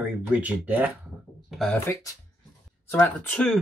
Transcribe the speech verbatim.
Very rigid there. Perfect. So at the two